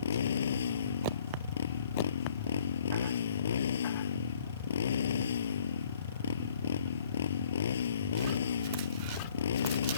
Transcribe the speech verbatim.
(no speech)